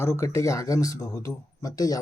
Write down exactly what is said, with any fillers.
ಮಾರುಕಟ್ಟೆಗೆ ಆಗಮಿಸಬಹುದು ಮತ್ತು ಯಾವ